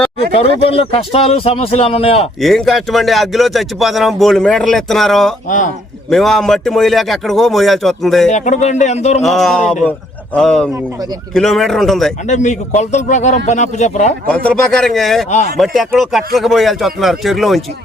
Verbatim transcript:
కరువు పనులు కష్టాలు సమస్యలు ఉన్నాయా? ఏం కష్టం అండి, అగ్గిలో చచ్చిపోతున్నాం. బోళ్ళు మీటర్లు ఎత్తున్నారు, మేము ఆ మట్టి మొయ్యలేక ఎక్కడికో మొయ్యాల్సి వస్తుంది. ఎక్కడికండి? ఎంత దూరం? కిలోమీటర్ ఉంటుంది. అంటే మీకు కొలతల ప్రకారం పని అప్పు చెప్పరా? కొలతల ప్రకారం మట్టి ఎక్కడో కట్టలకు పోయాల్సి వస్తున్నారు చెరువులో ఉంచి.